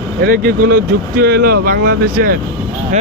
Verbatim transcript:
এটা কি কোনো যুক্তি হইলো বাংলাদেশের?